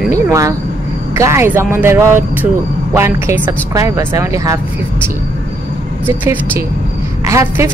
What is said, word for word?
Meanwhile, guys, I'm on the road to one K subscribers. I only have fifty. Is it fifty? I have fifty.